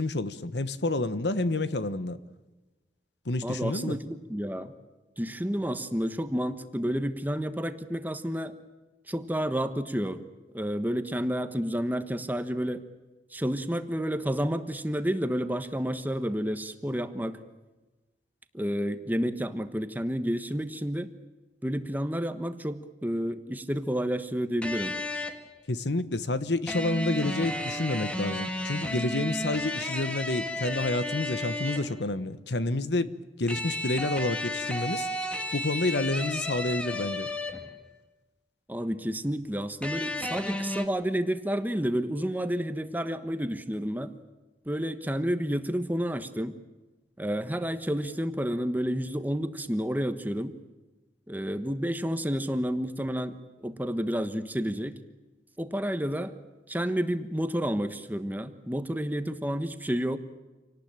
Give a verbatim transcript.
olursun. Hem spor alanında hem yemek alanında. Bunu hiç Abi düşündün aslında mü? Çok ya. Düşündüm aslında. Çok mantıklı. Böyle bir plan yaparak gitmek aslında çok daha rahatlatıyor. Ee, böyle kendi hayatını düzenlerken sadece böyle çalışmak ve böyle kazanmak dışında değil de böyle başka amaçlara da böyle spor yapmak, e, yemek yapmak, böyle kendini geliştirmek için de böyle planlar yapmak çok e, işleri kolaylaştırıyor diyebilirim. Kesinlikle. Sadece iş alanında geleceği düşünmemek lazım. Çünkü geleceğimiz sadece iş üzerine değil. Kendi hayatımız, yaşantımız da çok önemli. Kendimizi de gelişmiş bireyler olarak yetiştirmemiz bu konuda ilerlememizi sağlayabilir bence. Abi kesinlikle. Aslında böyle sadece kısa vadeli hedefler değil de böyle uzun vadeli hedefler yapmayı da düşünüyorum ben. Böyle kendime bir yatırım fonu açtım. Ee, her ay çalıştığım paranın böyle yüzde onluk kısmını oraya atıyorum. Ee, bu beş on sene sonra muhtemelen o para da biraz yükselecek. O parayla da kendime bir motor almak istiyorum ya. Motor ehliyetim falan hiçbir şey yok.